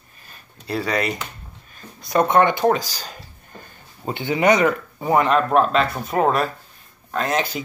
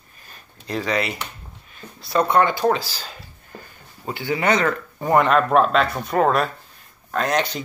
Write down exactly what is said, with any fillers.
is a so-called a tortoise, which is another one I brought back from Florida. I actually